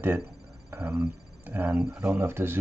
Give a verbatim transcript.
did, um, and I don't know if the zoom